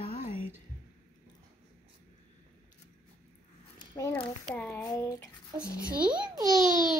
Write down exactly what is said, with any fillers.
died. My nose died. It's yeah. cheesy.